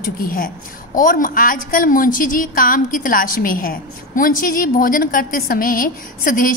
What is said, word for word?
चुकी है और आजकल मुंशी जी काम की तलाश में है। मुंशी जी भोजन करते समय स्वदेश